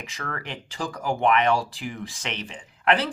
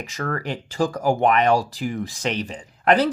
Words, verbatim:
picture, it took a while to save it. I think